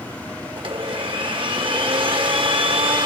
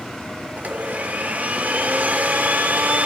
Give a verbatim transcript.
(no speech)